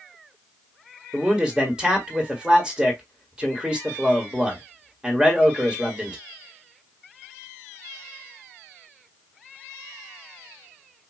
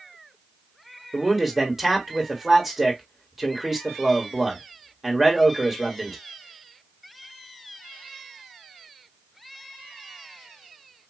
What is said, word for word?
The wound is then tapped with a flat stick to increase the flow of blood, and red ochre is rubbed into.